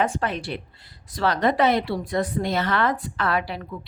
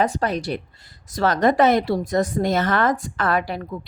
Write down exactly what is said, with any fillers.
पाहिजेत. स्वागत आहे तुमचं स्नेहाज आर्ट अँड कुकिंग